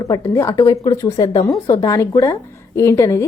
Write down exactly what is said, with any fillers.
పట్టింది, అటువైపు కూడా చూసేద్దాము. సో దానికి కూడా ఏంటి అనేది